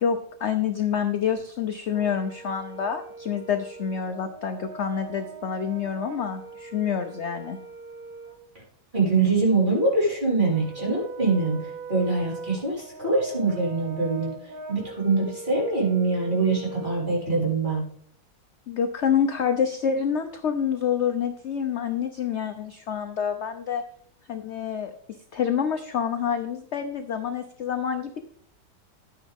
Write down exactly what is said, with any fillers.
Yok anneciğim ben biliyorsun düşünmüyorum şu anda. İkimiz de düşünmüyoruz. Hatta Gökhan ne dedi sana bilmiyorum ama düşünmüyoruz yani. Ay Gülcicim olur mu düşünmemek canım benim? Böyle hayat geçmez sıkılırsınız yarın öbür gün. Bir turunu da bir sevmeyelim mi yani? Bu yaşa kadar bekledim ben. Gökhan'ın kardeşlerinden torununuz olur ne diyeyim anneciğim yani şu anda. Ben de hani isterim ama şu an halimiz belli. Zaman eski zaman gibi